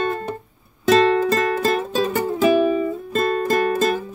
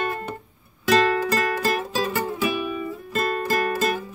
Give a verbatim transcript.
(no speech)